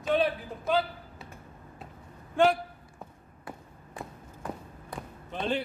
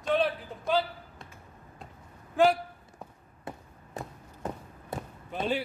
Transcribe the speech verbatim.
Jalan di tempat. Gerak. Balik.